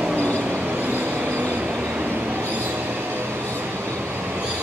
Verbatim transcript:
(no speech)